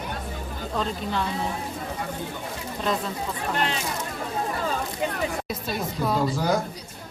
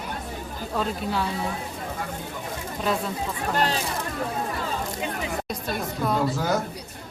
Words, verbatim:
i oryginalny prezent pod choinkę. Jest stoisko